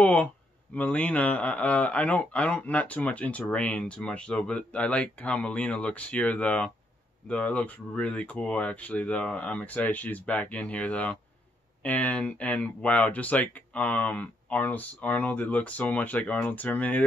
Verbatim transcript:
For Mileena, uh, I don't, I don't, not too much into Rain too much though, but I like how Mileena looks here though. The it looks really cool actually though. I'm excited she's back in here though. And and wow, just like um Arnold, Arnold, it looks so much like Arnold Terminator.